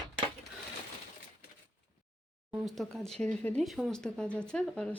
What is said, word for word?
সমস্ত কাজ সেরে ফেলি। সমস্ত কাজ আছে আর